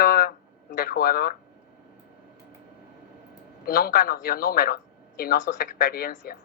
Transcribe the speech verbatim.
del jugador nunca nos dio números, sino sus experiencias.